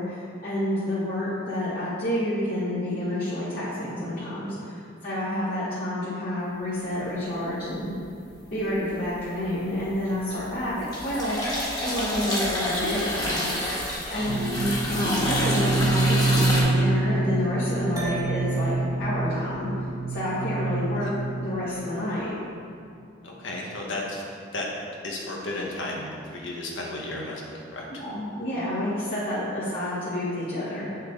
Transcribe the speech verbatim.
and the work that I do can be emotionally taxing sometimes. So I have that time to kind of reset, recharge, and be ready for the afternoon, and then I start back at twelve and work into whatever I have to get done. And my husband comes home from dinner, and then the rest of the night is like our time. So I can't really work the rest of the night. Okay, so that's that is forbidden time for you to spend with your husband, correct? Yeah, we set that aside to be with each other.